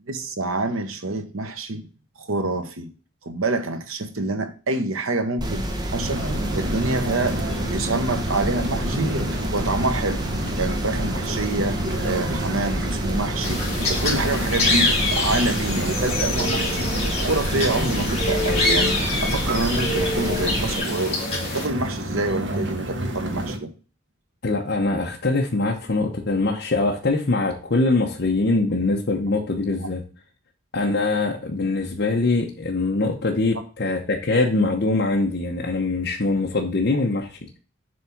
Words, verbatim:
لسه عامل شوية محشي خرافي. خد بالك أنا اكتشفت إن أنا أي حاجة ممكن تتحشى الدنيا ده يصنف عليها محشي وطعمها حلو. يعني الفراخ المحشية، آه، الحمام اسمه محشي، كل حاجة من الحاجات دي عالمي بتبدأ محشي خرافية. عمري ما كنت يعني أفكر إن أنا ممكن أكون زي مصر صغير. تاكل المحشي إزاي ولا إيه اللي أنت بتفضل المحشي ده؟ لا، أنا أختلف معاك في نقطة المحشي، أو أختلف مع كل المصريين بالنسبة للنقطة دي بالذات. أنا بالنسبة لي النقطة دي ت- تكاد معدومة عندي، يعني أنا مش من مفضلين المحشي.